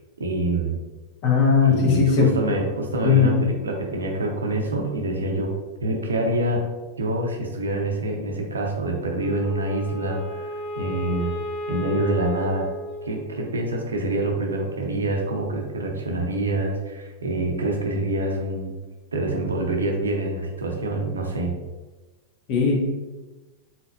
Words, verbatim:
Y Ah, sí, sí, justo sí. me, justo me vi una Ujú. película que tenía que ver con eso y decía yo, ¿qué, qué haría yo si estuviera en ese, en ese caso de perdido en una isla, eh, en medio de la nada? ¿Qué, qué piensas que sería lo primero que harías? ¿Cómo crees que reaccionarías? Eh, ¿crees que serías un, te desenvolverías bien en la situación? No sé. Y